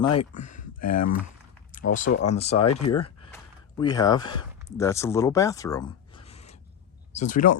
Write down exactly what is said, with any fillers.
night. And also on the side here, we have, that's a little bathroom. Since we don't